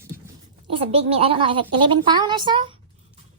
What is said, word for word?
It's a big meat. I don't know, it's like eleven pound or so.